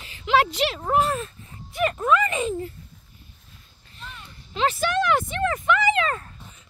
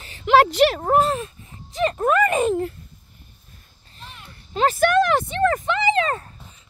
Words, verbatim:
My jet run, jet running. My solo, see we're fire.